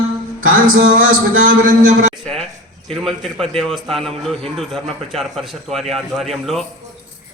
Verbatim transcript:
తిరుమల తిరుపతి దేవస్థానంలో హిందూ ధర్మ ప్రచార పరిషత్ వారి ఆధ్వర్యంలో